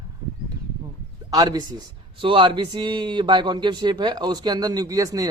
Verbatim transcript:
RBC. सो RBC बाइकॉन्केव shape है और उसके अंदर न्यूक्लियस नहीं